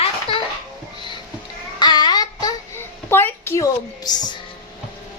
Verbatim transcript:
at, at pork cubes.